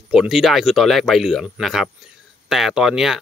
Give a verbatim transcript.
ผลที่ได้คือตอนแรกใบเหลืองนะครับแต่ตอนเนี้ย